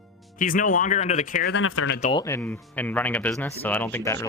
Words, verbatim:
He's no longer under the care then if they're an adult and and running a business, so I don't think that really